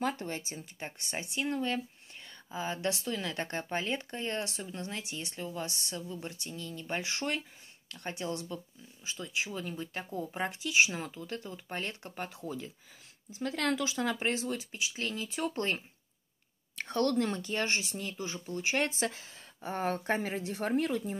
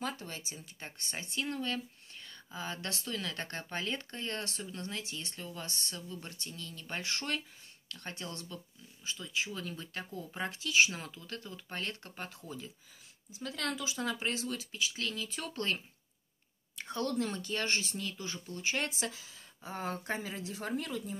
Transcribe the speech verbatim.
Матовые оттенки, так и сатиновые. Достойная такая палетка, особенно, знаете, если у вас выбор теней небольшой, хотелось бы что, чего-нибудь такого практичного, то вот эта вот палетка подходит. Несмотря на то, что она производит впечатление теплой, холодный макияж с ней тоже получается. Камера деформирует немного.